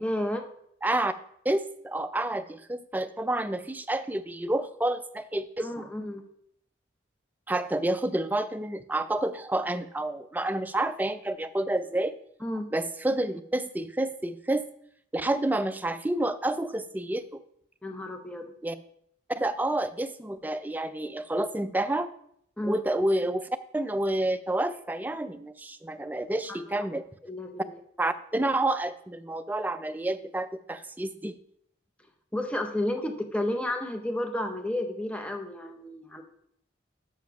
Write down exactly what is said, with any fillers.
إمم. قعد يخس آه، قعد يخس طبعًا ما فيش أكل بيروح خالص ناحية إمم، جسمه. إمم. حتى بياخد الفيتامين أعتقد حُقَن أو ما أنا مش عارفة يعني كان بياخدها إزاي، إمم. بس فضل يخس، يخس، يخس لحد ما مش عارفين يوقّفوا خسيته. يا نهار أبيض! يعني ابتدى آه، جسمه ت يعني خلاص انتهى إمم. وت و وفعلًا وتوفى يعني مش ما ما قدرش يكمّل. فعندنا عُقَد من موضوع العمليات بتاعة التخسيس دي. بُصّي، أصل اللي أنتِ بتتكلّمي عنها دي برضه عملية كبيرة أوي يعني عم